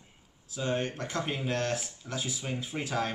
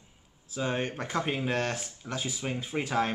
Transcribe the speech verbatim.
So by copying this, it lets you swing three times.